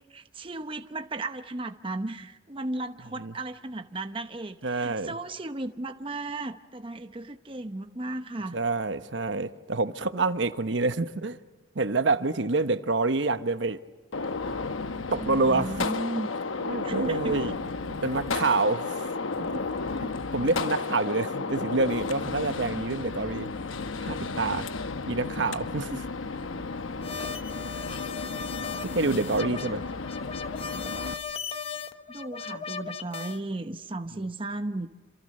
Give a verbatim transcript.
ชีวิตมันเป็นอะไรขนาดนั้นมันรันทดอืมอะไรขนาดนั้นนางเอกใช่สู้ชีวิตมากๆแต่นางเอกก็คือเก่งมากๆค่ะใช่ใช่แต่ผมชอบนางเอกคนนี้นะเห็นแล้วแบบนึกถึงเรื่อง The Glory อยากเดินไปตบรัวอืมๆเฮ้ยเป็นนักข่าวผมเรียกเขานักข่าวอยู่เลยนึกถึงเรื่องนี้ก็เขาน่าจะแสดงดีเรื่อง The Glory หน้าปิดตาอีนักข่าวที่เคยดู The Glory ใช่ไหมดูค่ะดู The Glory สองซีซั่น